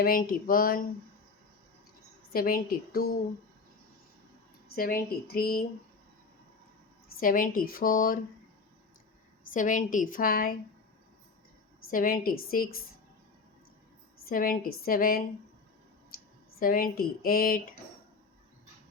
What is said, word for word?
seventy-one, seventy-two, seventy-three, seventy-four, seventy-five, seventy-six, seventy-seven, seventy-eight,